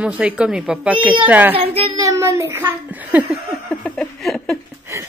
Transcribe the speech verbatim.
Vamos a ir con mi papá que está... antes de manejar.